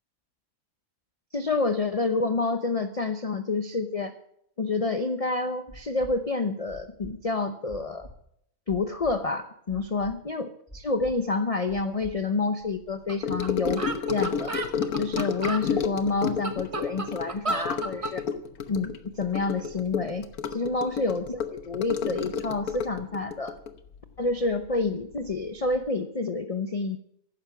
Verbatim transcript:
其实我觉得，如果猫真的战胜了这个世界，我觉得应该世界会变得比较的独特吧？怎么说？因为其实我跟你想法一样，我也觉得猫是一个非常有主见的，就是无论是说猫在和主人一起玩耍，或者是嗯怎么样的行为，其实猫是有自己独立的一套思想在的，它就是会以自己稍微会以自己为中心。